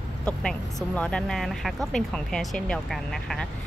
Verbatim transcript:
ตกแต่งซุ้มล้อด้านหน้านะคะก็เป็นของแท้เช่นเดียวกันนะคะ